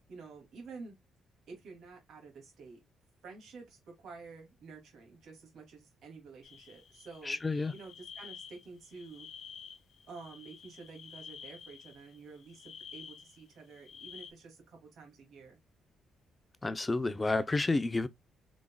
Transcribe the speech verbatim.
you know, even if you're not out of the state, friendships require nurturing just as much as any relationship. So, Sure, yeah. you know, just kind of sticking to um, making sure that you guys are there for each other and you're at least able to see each other, even if it's just a couple times a year. Absolutely. Well, I appreciate you giving